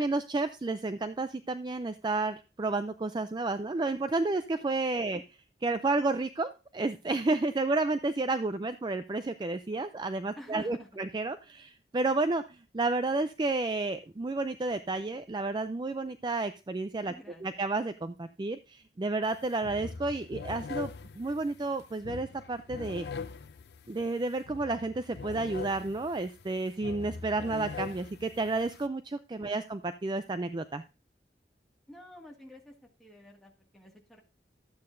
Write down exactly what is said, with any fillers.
los chefs les encanta así también estar probando cosas nuevas, ¿no? Lo importante es que fue que fue algo rico, este, seguramente sí era gourmet por el precio que decías, además era algo extranjero, pero bueno, la verdad es que muy bonito detalle, la verdad muy bonita experiencia la que me Gracias. acabas de compartir, de verdad te lo agradezco y y ha sido muy bonito, pues, ver esta parte de de de ver cómo la gente se puede ayudar, ¿no? Este, sin esperar nada a cambio, así que te agradezco mucho que me hayas compartido esta anécdota. No, más bien gracias a ti, de verdad, porque me has hecho